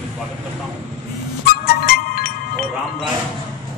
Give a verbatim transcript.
स्वागत करता हूँ और राम राय